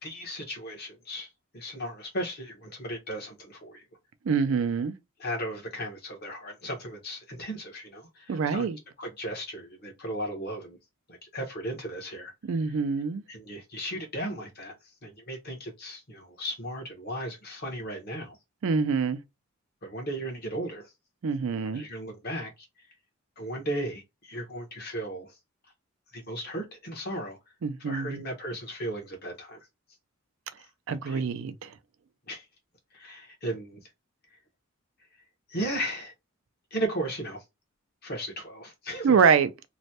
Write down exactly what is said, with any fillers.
these situations, these scenarios, especially when somebody does something for you Mhm. out of the kindness of their heart, something that's intensive, you know? It's not Right. just a quick gesture. They put a lot of love and like effort into this here. Mhm. And you, you shoot it down like that. And you may think it's, you know, smart and wise and funny right now. Mhm. But one day you're going to get older. And one day Mhm. you're going to look back. And one day you're going to feel the most hurt and sorrow for hurting Mhm. that person's feelings at that time. Right? Agreed. And yeah. And of course, you know, freshly twelve. Right.